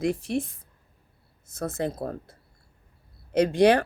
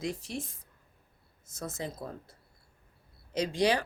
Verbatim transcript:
des fils cent cinquante. Eh bien,